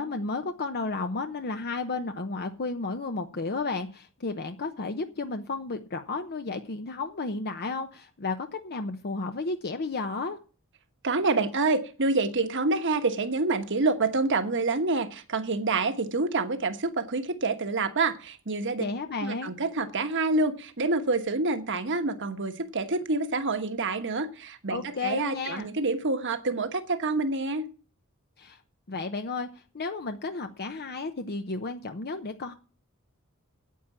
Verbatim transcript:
mình mới có con đầu lòng á, nên là hai bên nội ngoại khuyên mỗi người một kiểu á bạn. Thì bạn có thể giúp cho mình phân biệt rõ nuôi dạy truyền thống và hiện đại không? Và có cách nào mình phù hợp với giới trẻ bây giờ á? Có nè bạn ơi, nuôi dạy truyền thống đó ha thì sẽ nhấn mạnh kỷ luật và tôn trọng người lớn nè, còn hiện đại á thì chú trọng cái cảm xúc và khuyến khích trẻ tự lập á. Nhiều gia đình Vậy hả mà bạn? còn kết hợp cả hai luôn để mà vừa giữ nền tảng á, mà còn vừa giúp trẻ thích nghi với xã hội hiện đại nữa. Bạn có OK thể luôn à, chọn nha. những cái điểm phù hợp từ mỗi cách cho con mình nè. Vậy bạn ơi, nếu mà mình kết hợp cả hai á, thì điều gì quan trọng nhất để con